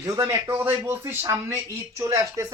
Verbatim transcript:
যেহেতু আমি একটা কথাই বলছি, সামনে ঈদ চলে আসতেছে,